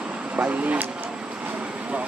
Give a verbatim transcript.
ใบลี่